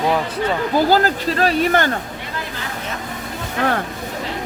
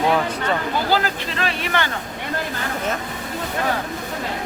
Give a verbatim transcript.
와 진짜. 그거는 키로 이만 원. 네 마리 만 원이요? 응.